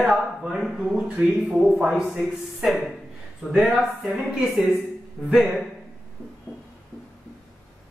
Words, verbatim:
There are one, two, three, four, five, six, seven. So there are seven cases where